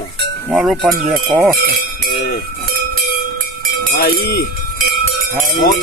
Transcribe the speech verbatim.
Uma roupa de costa. É. Raí. Raí.